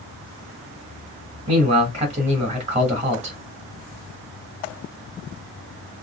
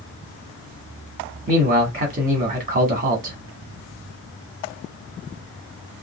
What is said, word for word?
Meanwhile, Captain Nemo had called a halt.